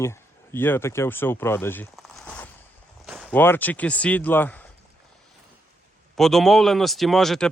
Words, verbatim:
Є таке все у продажі. Ворчики, сідла. По домовленості можете